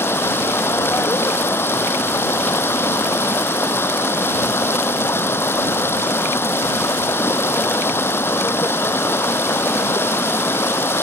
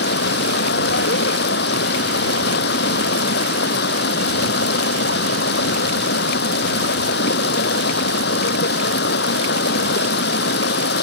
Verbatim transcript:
(no speech)